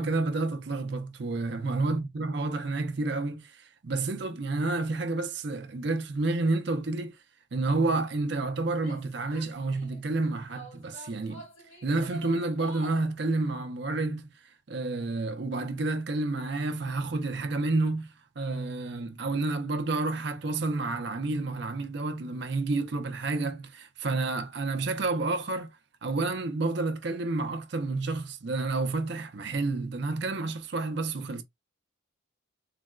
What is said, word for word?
كده بدأت اتلخبط ومعلومات بصراحة واضح ان هي كتيرة قوي. بس انت قلت يعني انا في حاجة بس جت في دماغي ان انت قلت لي ان هو انت يعتبر ما بتتعاملش او مش بتتكلم مع حد، بس يعني اللي انا فهمته منك برضو ان انا هتكلم مع مورد، آه وبعد كده هتكلم معاه فهاخد الحاجة منه، آه او ان انا برضو هروح هتواصل مع العميل. ما هو العميل دوت لما هيجي يطلب الحاجة، فانا انا بشكل او باخر اولا بفضل اتكلم مع اكتر من شخص. ده انا لو فاتح محل ده انا هتكلم مع شخص واحد بس وخلص.